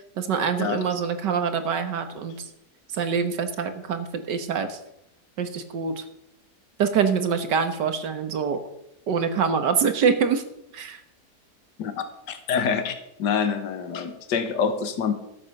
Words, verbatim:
dass man einfach ja. immer so eine Kamera dabei hat und sein Leben festhalten kann, finde ich halt richtig gut. Das könnte ich mir zum Beispiel gar nicht vorstellen, so ohne Kamera zu leben. Ja. Nein, nein, nein, nein. Ich denke auch, dass man